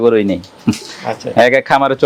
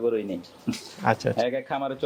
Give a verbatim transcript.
বড়ই নেই। আচ্ছা, এক এক খামারে